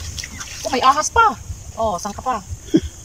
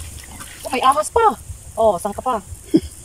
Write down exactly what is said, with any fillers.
Oh, may ahas pa. Oh, saan ka pa?